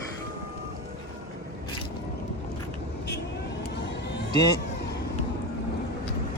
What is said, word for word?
Dent.